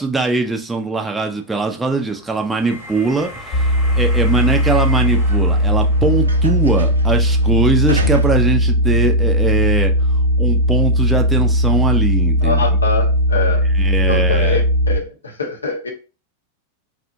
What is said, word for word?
estudar a edição do Largados e Pelados por causa disso, que ela manipula, é, é, mas não é que ela manipula, ela pontua as coisas que é pra gente ter é, é, um ponto de atenção ali, entendeu? Ah, tá. É. É... Okay. É.